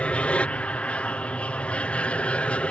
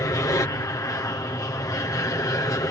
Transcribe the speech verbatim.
(no speech)